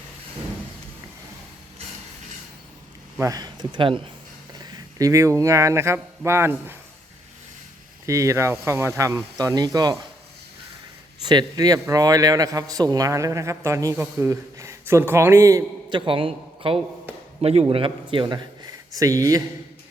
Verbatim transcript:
มาทุกท่านรีวิวงานนะครับบ้านที่เราเข้ามาทำตอนนี้ก็เสร็จเรียบร้อยแล้วนะครับส่งงานแล้วนะครับตอนนี้ก็คือส่วนของนี่เจ้าของเขามาอยู่นะครับเกี่ยวนะสี